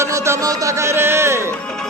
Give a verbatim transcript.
काय रे